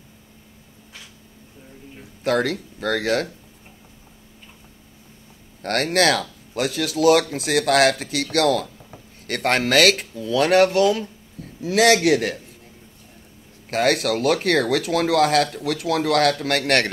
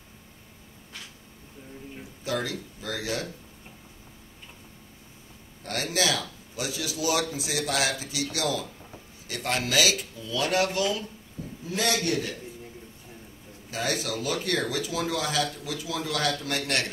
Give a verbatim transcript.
thirty. thirty. Very good. Okay, now, let's just look and see if I have to keep going. If I make one of them negative. Okay, so look here. Which one do I have to, which one do I have to make negative?